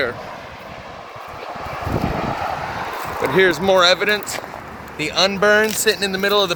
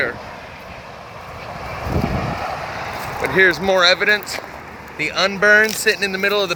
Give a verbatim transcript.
But here's more evidence. The unburned sitting in the middle of the